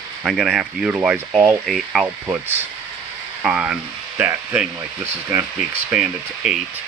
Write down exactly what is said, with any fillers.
I'm going to have to utilize all eight outputs on that thing. Like, this is going to have to be expanded to eight.